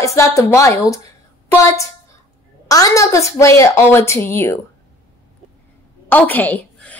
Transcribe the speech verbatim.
It's not the wild, but I'm not gonna sway it over to you. Okay,